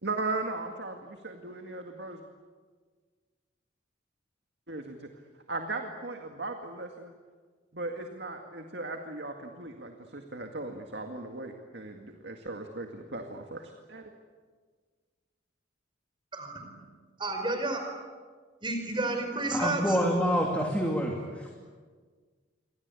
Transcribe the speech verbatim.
No, no, no. I'm talking. You said do any other brothers. I got a point about the lesson, but it's not until after y'all complete, like the sister had told me. So I want to wait and, and show respect to the platform first. Uh, yo, yo, you, you got any precepts? I'm boiling my mouth. I feel well.